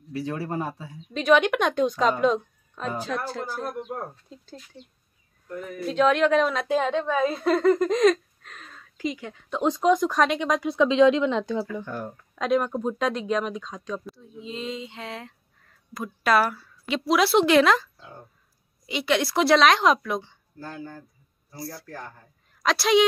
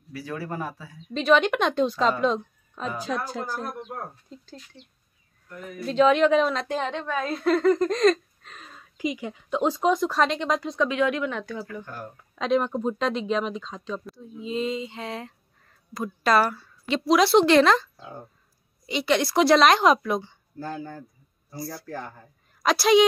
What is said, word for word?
बिजोड़ी बनाते हैं। बिजोड़ी बनाते हो उसका आप लोग? अच्छा अच्छा अच्छा, ठीक ठीक ठीक, बिजोड़ी वगैरह बनाते हैं। अरे भाई ठीक है, तो उसको सुखाने के बाद फिर उसका बिजोड़ी बनाते हो आप लोग? अरे मेरे को भुट्टा दिख गया, मैं दिखाती हूँ आप लोग। तो ये है भुट्टा, ये पूरा सूख गया ना? एक इसको जलाए हो आप लोग? ना ना, धुआं पिया है। अच्छा, ये